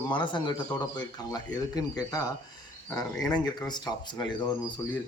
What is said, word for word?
மனசங்கட்டத்தோடு போயிருக்காங்களா? எதுக்குன்னு கேட்டால் ஏன்னா இங்கே இருக்கிற ஸ்டாப்ஸுங்கள் ஏதோ ஒன்று சொல்லியிருக்காங்க.